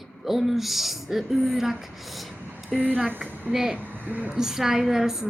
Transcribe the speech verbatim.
onun Irak Irak ve İsrail arasında